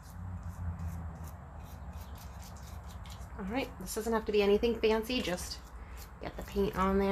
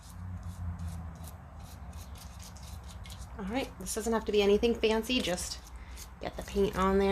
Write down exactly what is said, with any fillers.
All right, this doesn't have to be anything fancy, just get the paint on there.